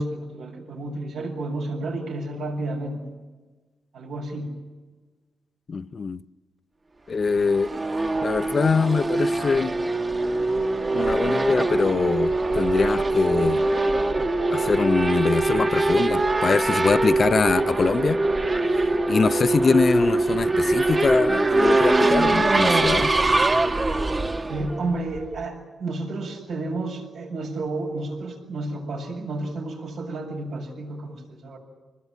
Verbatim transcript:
cultural que podemos utilizar y podemos sembrar y crecer rápidamente. Algo así. Uh-huh. eh, la verdad me parece una buena idea, pero tendrías que hacer una investigación más profunda para ver si se puede aplicar a, a Colombia. Y no sé si tiene una zona específica. Eh, hombre, eh, nosotros tenemos eh, nuestro, nosotros, nuestro Pacífico, nosotros tenemos costa atlántica y Pacífico, como ustedes saben.